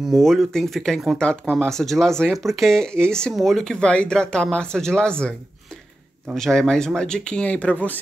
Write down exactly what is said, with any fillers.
O molho tem que ficar em contato com a massa de lasanha, porque é esse molho que vai hidratar a massa de lasanha. Então já é mais uma diquinha aí para você.